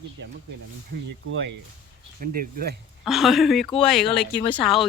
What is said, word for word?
กินแต่เมื่อคืนน่ะมันมีกล้วยมันดึกด้วยอ๋อมีกล้วยก็เลยกินเมื่อเช้า